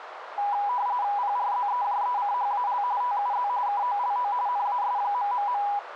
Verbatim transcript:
(no speech)